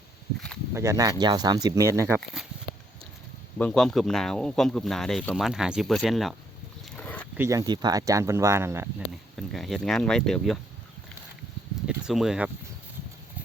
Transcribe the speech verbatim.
พญานาคยาวสามสิบเมตรนะครับเบิ่งความคืบหน้าความคืบหน้าได้ประมาณห้าสิบเปอร์เซ็นต์แล้วคืออย่างที่พระอาจารย์เพิ่นว่านั่นแหละนั่นนี่เพิ่นก็เฮ็ดงานไว้เติบอยู่เฮ็ดซุมื้อครับ